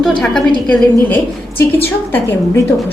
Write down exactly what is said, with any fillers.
ঢাকা মেডিকেলে নিলে চিকিৎসক তাকে মৃত